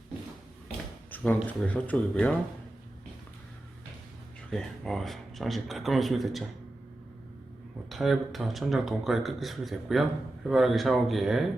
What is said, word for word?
주방 쪽에 서쪽이고요. 저기 어, 장식 깔끔하게 수리됐죠. 뭐 타일부터 천장 동까지 깨끗이 수리됐고요. 해바라기 샤워기에